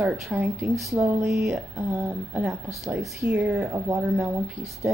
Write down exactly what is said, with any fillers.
Start trying things slowly. Um, an apple slice here, a watermelon piece there.